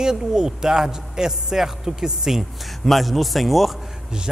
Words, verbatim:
cedo ou tarde, é certo que sim, mas no Senhor já